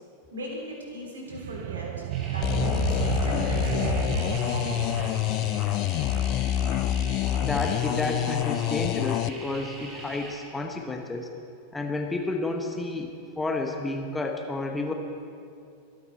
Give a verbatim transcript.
making it easy to forget that emotions are temporary. That detachment is dangerous because it hides consequences. And when people don't see forests being cut or rivers